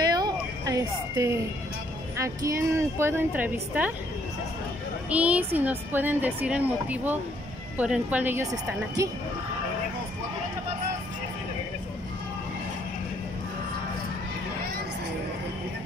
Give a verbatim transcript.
Veo este, a quién puedo entrevistar y si nos pueden decir el motivo por el cual ellos están aquí.